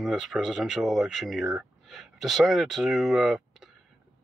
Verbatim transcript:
In this presidential election year, I've decided to uh,